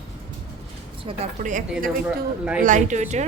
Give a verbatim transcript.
so তারপরে একটা একটু লাইট ওয়েটের